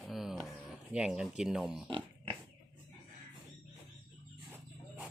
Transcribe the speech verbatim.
แย่งกันกินนม